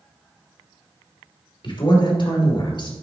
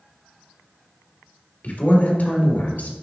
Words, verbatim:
Before that time elapsed,